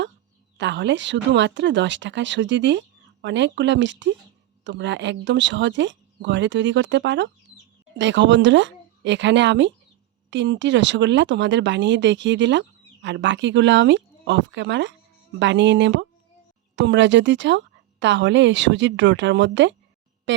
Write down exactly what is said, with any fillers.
তাহলে শুধুমাত্র দশ টাকা সুজি দিয়ে অনেকগুলো মিষ্টি তোমরা একদম সহজে ঘরে তৈরি করতে পারো। দেখো বন্ধুরা, এখানে আমি তিনটি রসগোল্লা তোমাদের বানিয়ে দেখিয়ে দিলাম, আর বাকিগুলো আমি অফ ক্যামেরা বানিয়ে নেব। তোমরা যদি চাও তাহলে এই সুজির ডোটার মধ্যে